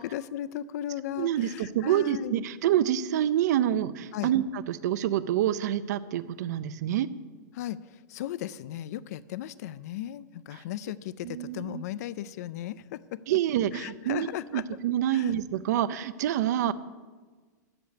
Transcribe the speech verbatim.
下するところが、そうなんですか、すごいですね。はい。じゃ、もう実際にあの、アはい。ナウンサーとしてお仕事をされたっていうことなんですね。はい、そうですね。よくやってましたよね。なんか話を聞いてうーてとてもん。思えないですよね。いえいえ、そんなことはとてもないんですが、じゃあ